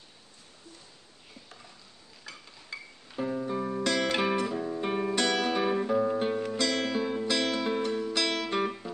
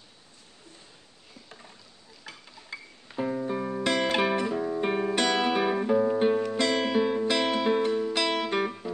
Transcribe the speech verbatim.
(no speech)